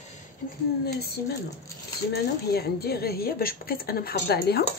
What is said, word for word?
يمكن سيمانه سيمانه وهي عندي، غير هي باش بقيت انا محافظه عليها